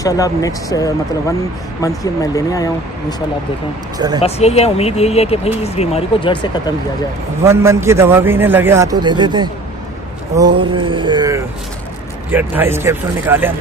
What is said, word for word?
इंशाल्लाह अब नेक्स्ट मतलब वन मंथ की मैं लेने आया हूँ इंशाल्लाह आप देखें। बस यही है, उम्मीद यही है कि भाई इस बीमारी को जड़ से ख़त्म किया जाए। वन मंथ की दवा भी इन्हें लगे हाथों दे देते और ये अट्ठाईस कैप्सूल निकाले।